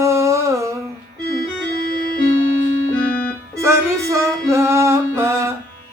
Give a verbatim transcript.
Sa, sa, la, pa.